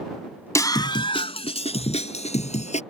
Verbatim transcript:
(no speech)